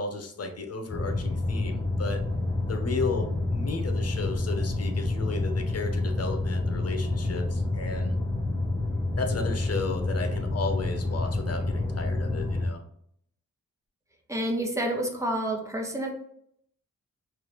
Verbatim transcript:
all just like the overarching theme, but the real meat of the show, so to speak, is really the, the character development, the relationships, and that's another show that I can always watch without getting tired of it, you know? And you said it was called Person of